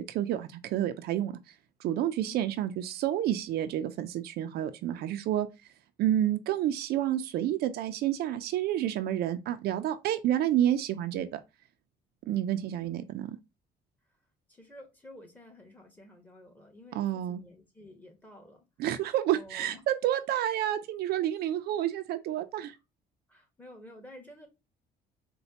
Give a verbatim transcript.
Q Q 啊，他 Q Q 也不太用了，主动去线上去搜一些这个粉丝群、好友群吗？还是说，嗯，更希望随意的在线下先认识什么人啊，聊到，哎，原来你也喜欢这个，你更倾向于哪个呢？其实其实我现在很少线上交友了，因为自己哦，年纪也到了，然我后那多大呀？听你说零零后，现在才多大？没有没有，但是真的